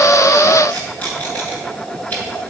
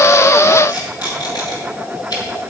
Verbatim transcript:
(no speech)